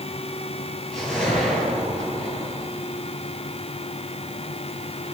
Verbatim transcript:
(no speech)